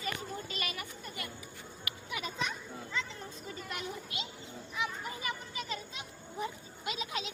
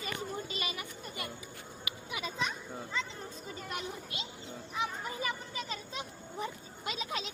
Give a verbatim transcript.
मोठी लाईन असते त्याच्यात काढायचा. आता मग स्कूटी चालू होती. पहिला आपण काय करायचं, वर पहिलं खाली